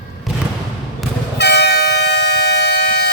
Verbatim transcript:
(no speech)